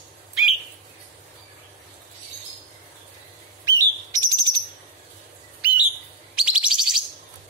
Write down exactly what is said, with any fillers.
(no speech)